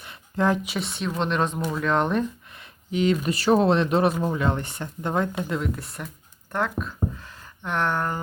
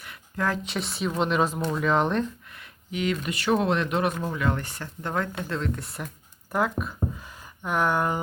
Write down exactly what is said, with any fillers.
П'ять часів вони розмовляли. І до чого вони дорозмовлялися. Давайте дивитися. Так.